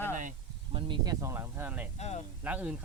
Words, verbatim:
ในมันมีแค่สองหลังเท่านั้นแหละหลังอื่น